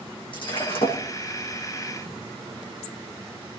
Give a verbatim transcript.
(no speech)